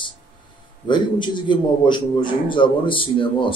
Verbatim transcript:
ولی اون چیزی که ما باش مواجهیم زبان سینماست.